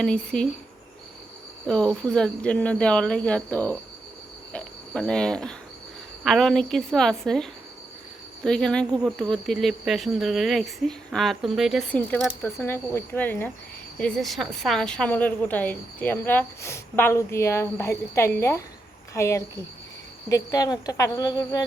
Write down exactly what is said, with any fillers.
নিছি তো পূজার জন্য দেওয়ার লাগা। তো মানে আরও অনেক কিছু আছে, তো এখানে গোবর টোবর দিয়ে লেপে সুন্দর করে রাখছি। আর তোমরা এটা চিনতে পারতেছো না, করতে পারি না, এটা যে শামলের গোটা, এটি আমরা বালু দিয়া টাইলা খাই আর কি। দেখতে অনেকটা কাঁঠালের গোটা